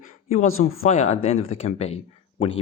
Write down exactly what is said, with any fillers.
He was on fire at the end of the campaign when he